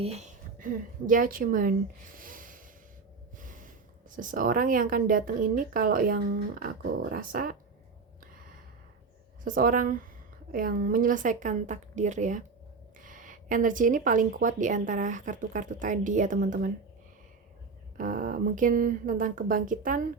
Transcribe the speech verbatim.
judgment. Seseorang yang akan datang ini, kalau yang aku rasa seseorang yang menyelesaikan takdir ya. Energi ini paling kuat di antara kartu-kartu tadi ya teman-teman. Uh, mungkin tentang kebangkitan,